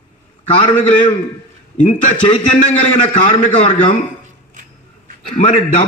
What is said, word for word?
కార్మికులు ఇంత చైతన్యం కలిగిన కార్మిక వర్గం మరి